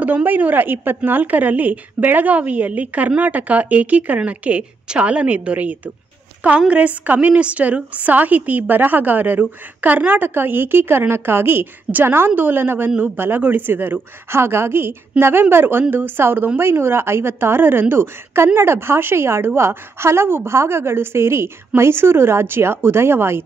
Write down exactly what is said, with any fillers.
ಸಾವಿರದ ಒಂಬೈನೂರ ಇಪ್ಪತ್ನಾಲ್ಕರಲ್ಲಿ ಬೆಳಗಾವಿಯಲ್ಲಿ ಕರ್ನಾಟಕ ಏಕೀಕರಣಕ್ಕೆ ಚಾಲನೆ ದೊರೆಯಿತು. ಕಾಂಗ್ರೆಸ್, ಕಮ್ಯುನಿಸ್ಟರು, ಸಾಹಿತಿ, ಬರಹಗಾರರು ಕರ್ನಾಟಕ ಏಕೀಕರಣಕ್ಕಾಗಿ ಜನಾಂದೋಲನವನ್ನು ಬಲಗೊಳಿಸಿದರು. ಹಾಗಾಗಿ ನವೆಂಬರ್ ಒಂದು ಸಾವಿರದ ಒಂಬೈನೂರ ಐವತ್ತಾರರಂದು ಕನ್ನಡ ಭಾಷೆಯಾಡುವ ಹಲವು ಭಾಗಗಳು ಸೇರಿ ಮೈಸೂರು ರಾಜ್ಯ ಉದಯವಾಯಿತು.